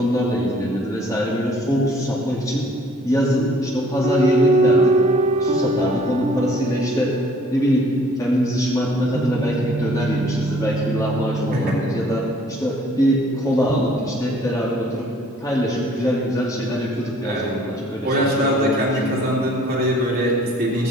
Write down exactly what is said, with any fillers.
onlarla ilgilenirdi vesaire, böyle soğuk su satmak için yazın işte o pazar yerine giderdik, su satardık, onun parasıyla işte ne bileyim kendimizi şımartmak adına belki bir döner yemişizdir, belki bir lahmacun olabilir ya da işte bir kola alıp işte beraber oturup paylaşıp güzel güzel şeyler yapıyorduk. Evet. O yaşlarda kendi kazandığın parayı böyle istediğin